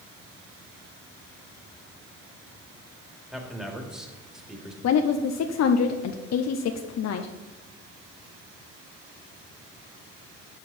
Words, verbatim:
Captain Everts, speakers. When it was the six hundred eighty-sixth night,